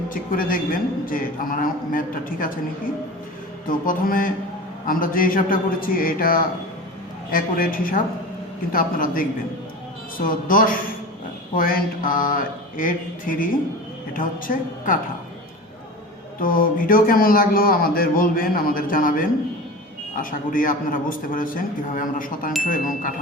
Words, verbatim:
Check করে দেখবেন যে আমার ম্যাথটা ঠিক আছে নাকি। তো প্রথমে আমরা যে হিসাবটা করেছি এটা অ্যাকুরেট হিসাব, কিন্তু আপনারা দেখবেন। সো দশ পয়েন্ট এইট থ্রি এটা হচ্ছে কাঠা। তো ভিডিও কেমন লাগলো আমাদের বলবেন, আমাদের জানাবেন। আশা করি আপনারা বুঝতে পেরেছেন কীভাবে আমরা শতাংশ এবং কাঠা